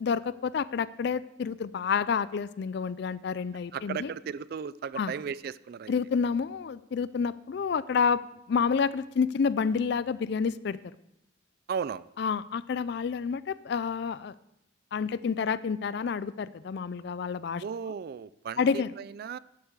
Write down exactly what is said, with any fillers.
దొరకకపోతే అక్కడక్కడే తిరుగుతురు. బాగా ఆకలేస్తుంది. ఇంక ఒంటి గంట, రెండు అయిపోయింది. అక్కడక్కడ తిరుగుతూ సగం ఆ! Time waste చేసుకున్నారయితే. తిరుగుతున్నాము. తిరుగుతున్నప్పుడు అక్కడ మామూలుగా అక్కడ చిన్న చిన్న బండిల్లాగా బిర్యానీస్ పెడతారు. అవునవును. ఆ! అక్కడ వాళ్ళనమాట ఆహ్, అంటే తింటారా? తింటారా? అని అడుగుతారు కదా! మామూలుగా వాళ్ళ భాషలో. ఓహ్! బండి అడిగారు. పైన